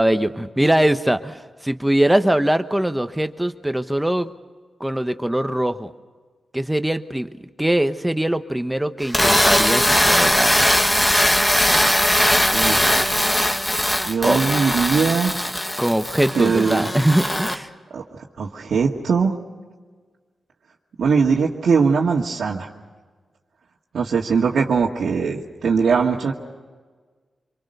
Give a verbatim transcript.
Cabello. Mira esta. Si pudieras hablar con los objetos, pero solo con los de color rojo, ¿qué sería el pri- ¿qué sería lo primero que intentarías? Yo diría como objeto, ¿verdad? Objeto. Bueno, yo diría que una manzana. No sé, siento que como que tendría muchas